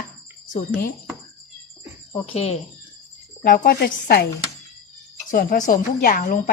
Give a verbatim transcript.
สูตรนี้โอเคเราก็จะใส่ส่วนผสมทุกอย่างลงไป